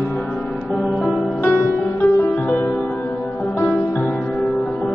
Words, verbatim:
(no speech)